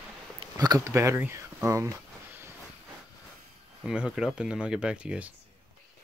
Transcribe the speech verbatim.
hook up the battery. Um, I'm gonna hook it up and then I'll get back to you guys.